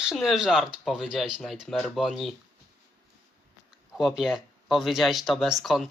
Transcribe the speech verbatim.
Śmieszny żart powiedziałeś, Nightmare Bonnie. Chłopie, powiedziałeś to bez kontekstu.